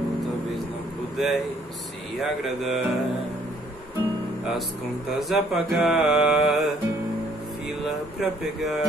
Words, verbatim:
Talvez não pudesse agradar, as contas a pagar, fila pra pegar.